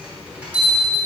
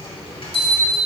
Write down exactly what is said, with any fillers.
(no speech)